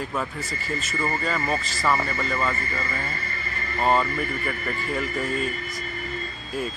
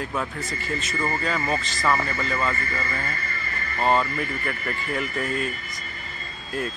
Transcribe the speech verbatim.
एक बार फिर से खेल शुरू हो गया है। मोक्ष सामने बल्लेबाजी कर रहे हैं और मिड विकेट पे खेलते ही एक